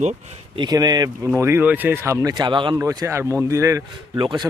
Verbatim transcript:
এখানে নদী রয়েছে, সামনে চা বাগান রয়েছে, আর মন্দিরের লোকেশন